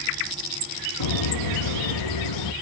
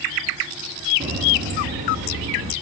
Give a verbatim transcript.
(no speech)